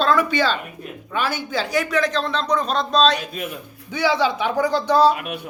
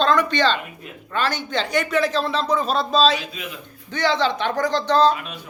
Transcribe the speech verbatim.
পরানো pair running pair এই পেয়ারে কেমন দাম পড়বে ফরাদ ভাই? দুই হাজার। তারপরে কত?